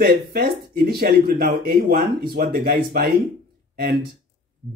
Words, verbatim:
The first initially now A one is what the guy is buying, and